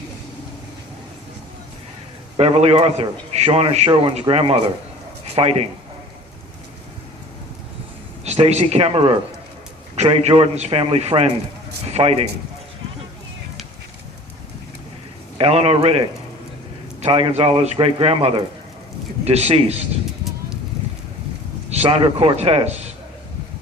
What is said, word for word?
Beverly Arthur, Shauna Sherwin's grandmother, fighting. Stacy Kemmerer, Trey Jordan's family friend, fighting. Eleanor Riddick, Ty Gonzalez's great-grandmother, deceased. Sandra Cortez,